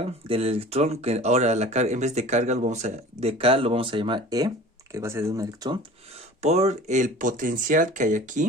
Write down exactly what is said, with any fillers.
del electrón, que ahora la carga, en vez de carga lo vamos a, de K lo vamos a llamar E, que va a ser de un electrón, por el potencial que hay aquí,